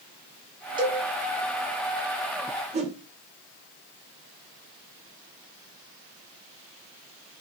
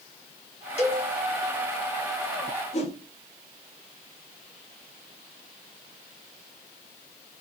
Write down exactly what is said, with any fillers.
(no speech)